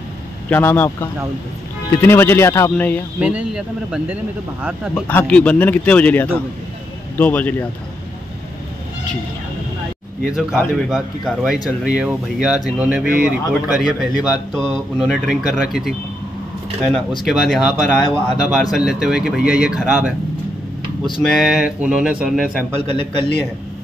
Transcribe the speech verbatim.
क्या नाम है आपका? राहुल। कितने बजे लिया था आपने ये? मैंने नहीं लिया था, मेरे बंदे ने, मैं तो बाहर था। हाँ, कि बंदे ने कितने बजे लिया था? दो बजे दो बजे लिया था जी। ये जो खाद्य विभाग की कार्रवाई चल रही है, वो भैया जिन्होंने भी रिपोर्ट करी है, पहली बात तो उन्होंने ड्रिंक कर रखी थी, है ना। उसके बाद यहाँ पर आए वो आधा पार्सल लेते हुए कि भैया ये ख़राब है, उसमें उन्होंने सर ने सैंपल कलेक्ट कर लिए हैं।